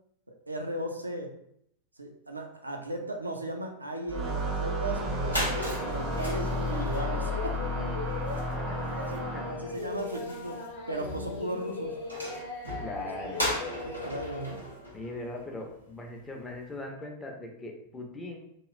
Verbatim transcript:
R O C. Sí, atleta, no, se llama A I. Así se llama, pero pues son puros rusos. Claro. Oye, ¿verdad? Pero me has hecho, me has hecho dar cuenta de que Putin